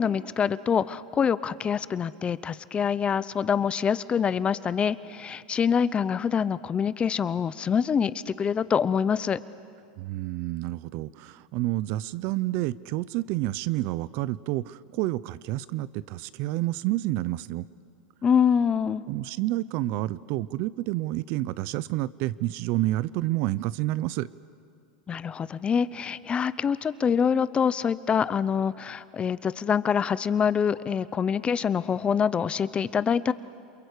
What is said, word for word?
が見つかると声をかけやすくなって助け合いや相談もしやすくなりましたね。信頼感が普段のコミュニケーションをスムーズにしてくれたと思います。うーん、なるほど。あの雑談で共通点や趣味が分かると声をかけやすくなって助け合いもスムーズになりますよ。うーん。あの信頼感があるとグループでも意見が出しやすくなって日常のやり取りも円滑になります。なるほどね。いやー、今日ちょっといろいろとそういったあの、えー雑談から始まる、えーコミュニケーションの方法などを教えていただいた